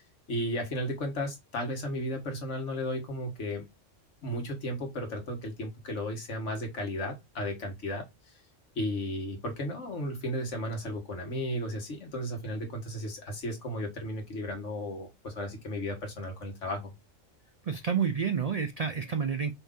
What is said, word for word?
Y a final de cuentas, tal vez a mi vida personal no le doy como que mucho tiempo, pero trato de que el tiempo que le doy sea más de calidad a de cantidad. Y, ¿por qué no? Un fin de semana salgo con amigos y así. Entonces, a final de cuentas, así es, así es como yo termino equilibrando, pues ahora sí que mi vida personal con el trabajo. Pues está muy bien, ¿no? Esta esta manera en